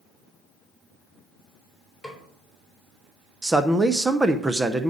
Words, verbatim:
Suddenly, somebody presented